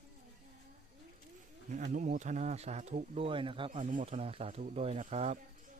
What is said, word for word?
อนุโมทนาสาธุด้วยนะครับอนุโมทนาสาธุด้วยนะครับ